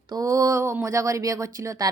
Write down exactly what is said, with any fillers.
তো ও মজা করে বিয়ে করছিল। তার